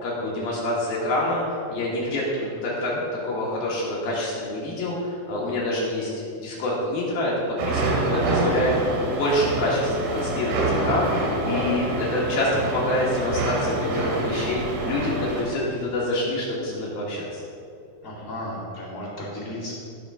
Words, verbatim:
как бы демонстрации экрана. Я нигде т так так такого хорошего качества не видел. А, у меня даже есть Discord Nitro, это подписка, которая позволяет в большем качестве транслировать экран, и это часто помогает с демонстрацией определенных вещей людям, которые всё-таки туда зашли, чтобы со мной пообщаться. Ага, прям можно так делиться.